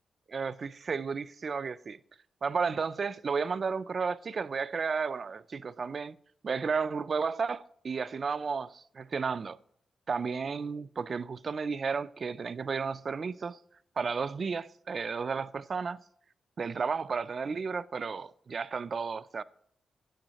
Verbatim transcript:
Eh, Estoy segurísimo que sí. Bueno, para entonces le voy a mandar un correo a las chicas, voy a crear, bueno, a los chicos también, voy a crear un grupo de WhatsApp y así nos vamos gestionando. También, porque justo me dijeron que tenían que pedir unos permisos para dos días, eh, dos de las personas del trabajo para tener libros, pero ya están todos, o sea,